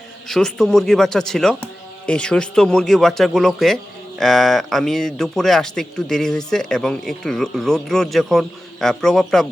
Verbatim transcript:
সুস্থ মুরগির বাচ্চা ছিল। এই সুস্থ মুরগির বাচ্চাগুলোকে আমি দুপুরে আসতে একটু দেরি হয়েছে এবং একটু রৌদ্র যখন প্রভাবটা